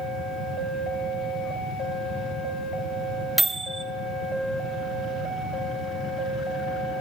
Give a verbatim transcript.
(no speech)